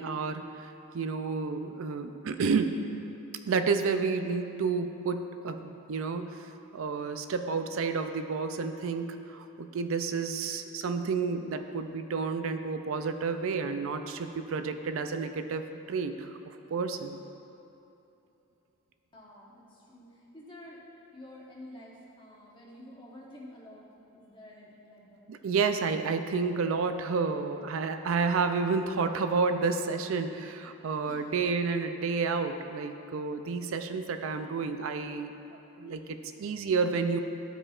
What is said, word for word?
or you know uh, that is where we need to put a, you know uh, step outside of the box and think, okay, this is something that could be turned into a positive way and not should be projected as a negative trait of a person. Yeah, that's true. Is there your any life uh, where you overthink a lot? Is there anything like that? Yes, I, I think a lot. Uh, I, I have even thought about this session uh, day in and day out. Like uh, these sessions that I'm doing, I like it's easier when you